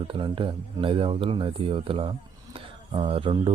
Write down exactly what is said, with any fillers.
అంటే నది అవతల నది అవతల రెండు